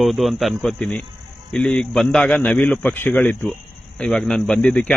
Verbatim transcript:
ಹೌದು ಅಂತ ಅನ್ಕೋತೀನಿ. ಇಲ್ಲಿ ಬಂದಾಗ ನವಿಲು ಪಕ್ಷಿಗಳಿದ್ವು. ಇವಾಗ ನಾನು ಬಂದಿದ್ದಕ್ಕೆ